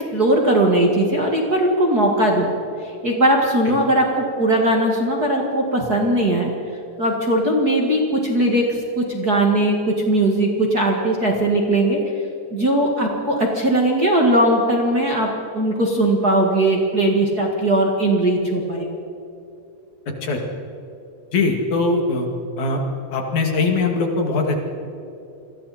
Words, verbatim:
Explore करो नई चीज़ें और एक बार उनको मौका दो। एक बार आप सुनो, अगर आपको पूरा गाना सुनो, अगर आपको पसंद नहीं आया, तो आप छोड़ दो। मे बी कुछ लिरिक्स, कुछ गाने, कुछ म्यूज़िक, कुछ आर्टिस्ट ऐसे निकलेंगे जो आपको अच्छे लगेंगे और लॉन्ग टर्म में आप उनको सुन पाओगे, एक प्लेलिस्ट आपकी और इनरीच हो पाएगी। अच्छा, जी, तो अ अ, आपने सही में हम लोग को बहुत